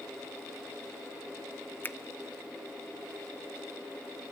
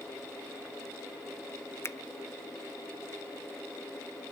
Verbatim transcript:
(no speech)